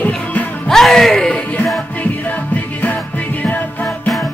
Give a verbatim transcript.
Hey!